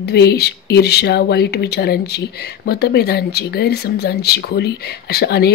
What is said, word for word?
द्वेष, ईर्ष्या, वाईट विचारांची, मतभेदांची, गैरसमजांची खोली अशा अनेक